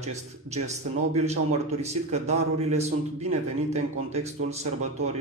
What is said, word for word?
acest gest nobil și au mărturisit că darurile sunt binevenite în contextul sărbătorii